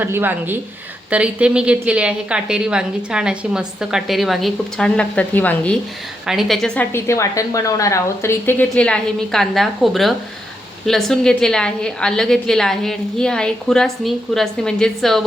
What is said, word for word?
भरली वांगी. तर इथे मी घेतलेली आहे काटेरी वांगी, छान अशी मस्त काटेरी वांगी, खूप छान लागतात ही वांगी. आणि त्याच्यासाठी इथे वाटण बनवणार आहोत. तर इथे घेतलेला आहे मी कांदा, खोबरं, लसूण घेतलेला आहे, आलं घेतलेलं आहे. आणि ही आहे खुरासणी. खुरासणी म्हणजेच